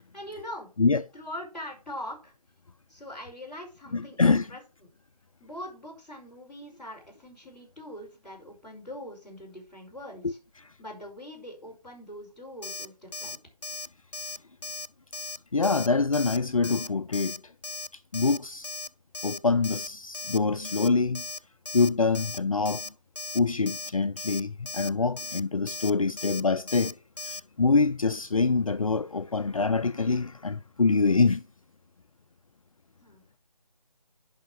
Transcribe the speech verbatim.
And you know, Yeah. throughout our talk, so I realized something interesting. Both books and movies are essentially tools that open doors into different worlds, but the way they open those doors is different. Yeah, that is the nice way to put it. Books open the s- door slowly, you turn the knob, push it gently, and walk into the story step by step. Movies just swing the door open dramatically and pull you in. Hmm.